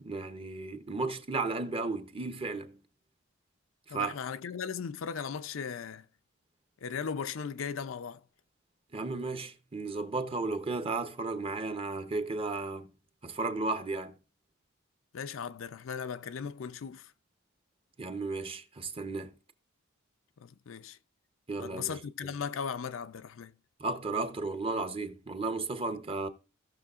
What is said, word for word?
يعني الماتش تقيل على قلبي قوي، تقيل فعلا. ف طب احنا على كده بقى لازم نتفرج على ماتش آه، الريال وبرشلونة اللي جاي ده مع بعض. يا عم ماشي نظبطها، ولو كده تعالى اتفرج معايا، انا كده كده هتفرج لوحدي يعني. ماشي يا عبد الرحمن، انا بكلمك ونشوف. يا عم ماشي هستناك. خلاص، ماشي. يلا يا اتبسطت باشا. بالكلام معاك قوي يا عماد عبد الرحمن. اكتر اكتر والله العظيم، والله يا مصطفى انت